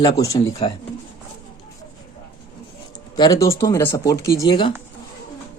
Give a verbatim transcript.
पहला क्वेश्चन लिखा है। प्यारे दोस्तों मेरा सपोर्ट कीजिएगा।